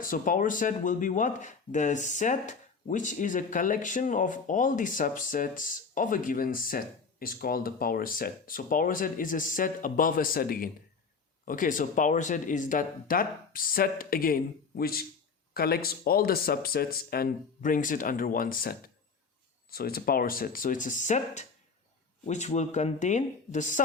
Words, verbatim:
So power set will be what? The set which is a collection of all the subsets of a given set is called the power set. So power set is a set above a set again. Okay, so power set is that that set again which collects all the subsets and brings it under one set. So it's a power set. So it's a set which will contain the sub